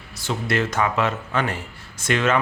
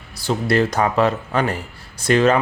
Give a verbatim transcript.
સુખદેવ થાપર અને શિવરામ